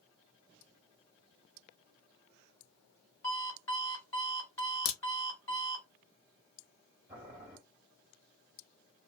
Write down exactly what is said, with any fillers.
(no speech)